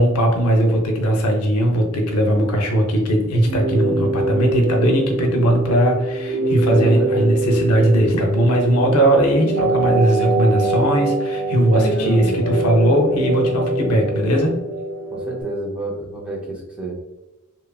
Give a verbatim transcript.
um papo, mas eu vou ter que dar uma saidinha, vou ter que levar meu cachorro aqui, que a gente tá aqui no, no apartamento, ele tá doidinho aqui perturbando pra ir fazer as necessidades dele, tá bom? Mas uma outra hora aí a gente troca mais essas recomendações, eu vou assistir esse que tu falou e vou te dar um feedback, beleza? Com certeza, vou, vou ver aqui isso que você